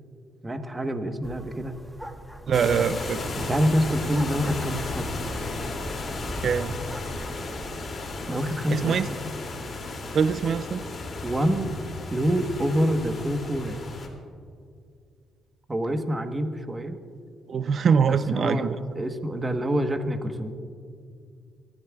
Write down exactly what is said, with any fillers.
سمعت حاجة بالاسم ده قبل كده؟ لا لا لا بجد. انت عارف يا اسطى الفيلم ده واخد كام اوسكار؟ اوكي. ده واخد خمسة اسمه ايه؟ اوسكار. قلت اسمه ايه اصلا؟ وان فلو اوفر ذا كوكو نت. هو اسم عجيب شوية، أوف، ما هو بس اسمه هو عاجب. اسمه ده اللي هو جاك نيكولسون.